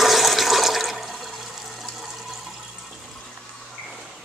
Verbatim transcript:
(no speech)